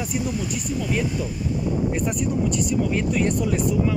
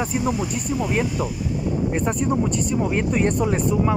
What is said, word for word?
Está haciendo muchísimo viento, está haciendo muchísimo viento y eso le suma